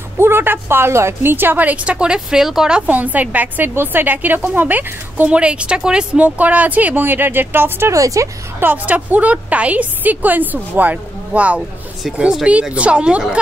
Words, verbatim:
পুরোটা pearl work, নিচে আবার এক্সট্রা করে ফ্রেল করা, front side back side both side একই রকম হবে, কোমরে এক্সট্রা করে স্মোক করা আছে এবং এটার যে টপসটা রয়েছে টপসটা পুরোটাই সিকোয়েন্স ওয়ার্ক। ওয়াও, খুবই চমৎকার